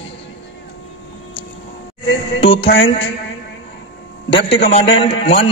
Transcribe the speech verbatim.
To thank Deputy Commandant one